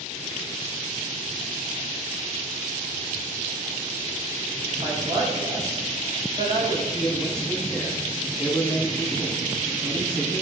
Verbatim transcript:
My blood gas, but I would feel much weaker. There were many people, many sick